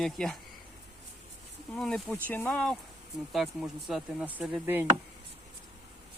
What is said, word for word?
Як я ну, не починав, ну так можна сказати, на середині.